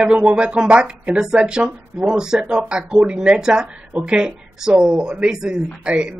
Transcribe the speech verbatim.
Everyone, welcome back. In this section, we want to set up a coordinator. Okay, so this is a